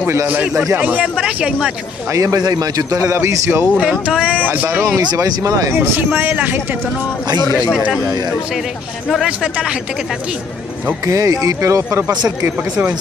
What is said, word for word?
Pues la, la, sí, la llama. Hay hembras y hay machos. Hay hembras y hay machos. Entonces le da vicio a una, entonces, al varón sí, y se va encima de la hembra. Encima de la gente. Esto no, ay, no ay, respeta ay, ay, ay. Los seres, no respeta a la gente que está aquí. Ok, y pero, pero ¿para hacer qué? ¿Para qué se va encima?